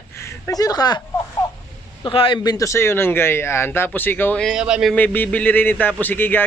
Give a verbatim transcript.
Kasi naka, naka-imbento sa iyo ng gayaan. Tapos ikaw, eh, may, may bibili rin. Tapos ikigagawin.